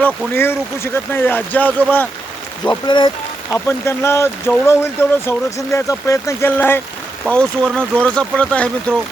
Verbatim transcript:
कुणीही रोखू शकत नाही. आजी आजोबा झोपलेले आहेत, आपण त्यांना जेवढं होईल तेवढं संरक्षण द्यायचा प्रयत्न केलेला आहे. पाऊस वरनं जोराचा पडत आहे मित्रो.